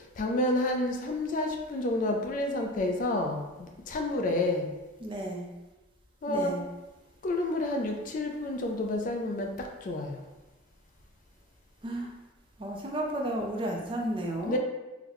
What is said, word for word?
당면 한 삼사십 분 정도만 불린 상태에서 찬물에 네. 어, 네. 끓는 물에 한 육칠 분 정도만 삶으면 딱 좋아요. 어, 생각보다 오래 안 삶네요. 네.